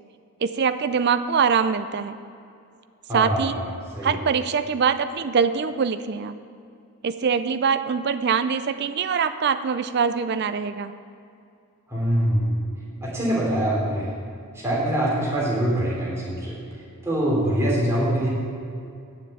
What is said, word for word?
इससे आपके दिमाग को आराम मिलता है। साथ ही हर परीक्षा के बाद अपनी गलतियों को लिख लें आप। इससे अगली बार उन पर ध्यान दे सकेंगे और आपका आत्मविश्वास भी बना रहेगा। अच्छे से बताया आपने। शायद मेरा आत्मविश्वास ज़रूर बढ़ेगा इनसे मुझे। तो बढ़िया सुझावों के लिए